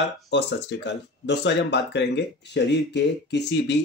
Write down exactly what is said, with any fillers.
और सत श्री अकाल। दोस्तों आज हम बात करेंगे शरीर के किसी भी